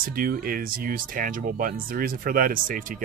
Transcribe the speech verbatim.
to do is use tangible buttons. The reason for that is safety.